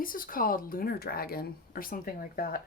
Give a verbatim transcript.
This is called Lunar Dragon or something like that.